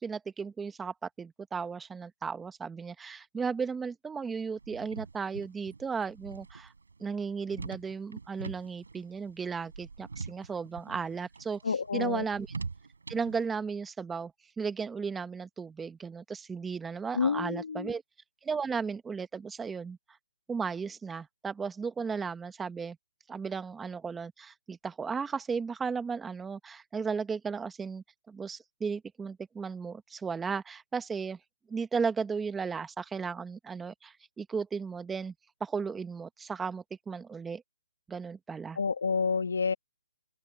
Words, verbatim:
pinatikim ko 'yun sa kapatid ko, tawa siya ng tawa sabi niya, "Grabe naman 'to magyu-U T I na tayo dito, ah." Yung Nangingilid na daw yung ano ng ngipin niya, yung gilagid niya kasi nga sobrang alat. So, ginawa Oo. namin, tinanggal namin yung sabaw, nilagyan uli namin ng tubig gano'n, ta's hindi na naman, ang alat pa Hmm. rin. Ginawa namin ulit tapos ayun, umayos na. Tapos dun ko nalaman sabi sabi ng ano ko nun, tita ko, "Ah, kasi baka naman ano, naglalagay ka ng asin tapos tinitikman-tikman mo ta's wala." Kasi di talaga daw yun lalasa, kailangan ano, ikutin mo then pakuluin mo saka mo tikman uli, gano'n pala. Oo, yes.